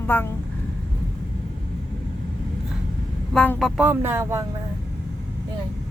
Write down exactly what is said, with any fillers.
วังวังปะป้อมนาวังนะยังไง